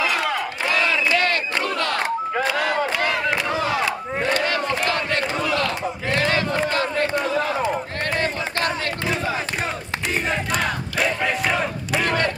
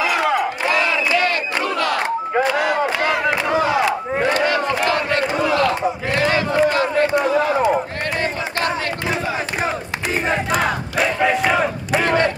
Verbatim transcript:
¡Carne cruda! ¡Queremos carne cruda! ¡Queremos carne cruda! ¡Queremos carne cruda! ¡Queremos carne cruda! ¡Libertad! ¡Expresión! ¡Libertad!